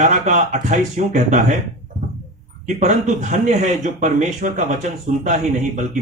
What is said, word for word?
का अट्ठाईस यूं कहता है कि परंतु धन्य है जो परमेश्वर का वचन सुनता ही नहीं बल्कि